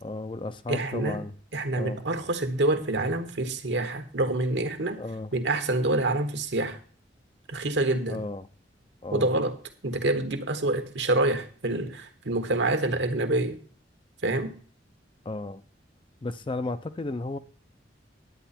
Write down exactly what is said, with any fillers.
اه، والاسعار احنا طبعا. احنا اه. من ارخص الدول في العالم في السياحة، رغم ان احنا اه. من احسن دول العالم في السياحة، رخيصة جدا. اه. وده اه. غلط، انت كده بتجيب اسوأ الشرايح في ال- في المجتمعات الاجنبية. فاهم؟ اه. بس على ما اعتقد ان هو